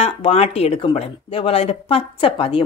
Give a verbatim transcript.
വാട്ടിയെടുക്കുമ്പോഴേ ഇതേപോലെ അതിൻ്റെ പച്ച പതിയെ